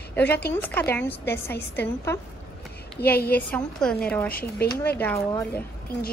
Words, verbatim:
Eu já tenho uns cadernos dessa estampa. E aí, esse é um planner, eu achei bem legal, olha. Tem